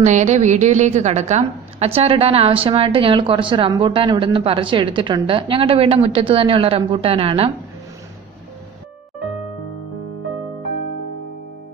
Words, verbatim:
നേരെ വീഡിയോയിലേക്ക് കടക്കാം. അച്ചാറിടാൻ ആവശ്യമായിട്ട് ഞങ്ങൾ കുറച്ച് റംബൂട്ടാൻ ഇവിടെ നിന്ന് പറിച്ചെടുത്തിട്ടുണ്ട്. ഞങ്ങളുടെ വീടിന്റെ മുറ്റത്ത് തന്നെയുള്ള റംബൂട്ടാനാണ്.